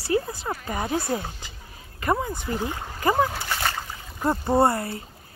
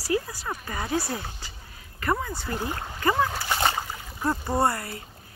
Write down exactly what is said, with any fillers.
See, that's not bad, is it? Come on, sweetie. Come on. Good boy.